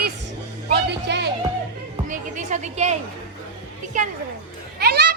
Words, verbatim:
of the game. Make this of the game. Τι κάνεις ρε? Έλα!